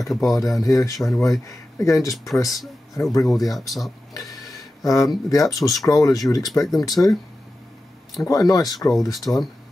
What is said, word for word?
like a bar down here showing away. Again, just press and it will bring all the apps up. Um, the apps will scroll as you would expect them to, and quite a nice scroll this time.